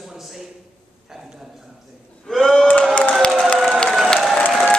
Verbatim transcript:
want to say happy Valentine's Day.